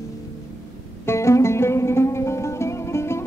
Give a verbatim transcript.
(no speech)